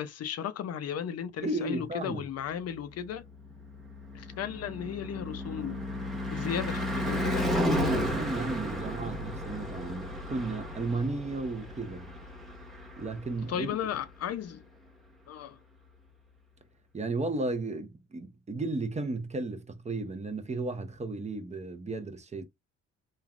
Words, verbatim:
بس الشراكة مع اليابان اللي أنت لسه قايله كده فاهمك. والمعامل وكده، خلّى إن هي ليها رسوم زيادة كتير. قلنا ألمانية وكذا، لكن طيب أنت أنا عايز آه. يعني والله ق- ق- قل لي كم تكلف تقريبا، لأن فيه واحد خوي لي ب- بيدرس شيء